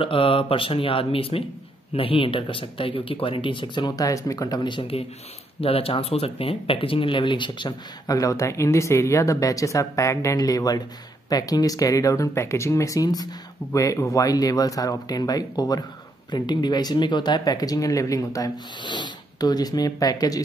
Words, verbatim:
Person या आदमी इसमें नहीं एंटर कर सकता है, क्योंकि क्वारंटीन सेक्शन होता है, इसमें कंटामिनेशन के ज़्यादा चांस हो सकते हैं। पैकेजिंग एंड लेवलिंग सेक्शन अगला होता है। In this area the batches are packed and levelled. Packing is carried out in packaging machines while levels are obtain bye over printing devices. में क्या होता है, पैकेजिंग एंड लेवलिंग होता है, तो जिसमें पैकेज